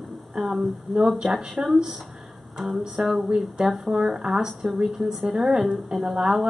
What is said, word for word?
um, no objections. Um, so we therefore ask to reconsider and, and allow